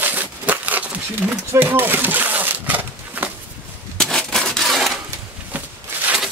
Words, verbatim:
Ik zit nu twee komma vijf uur slapen.